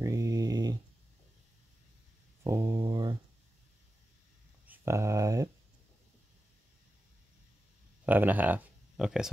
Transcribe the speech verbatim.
three, four, five, five and a half. Okay, so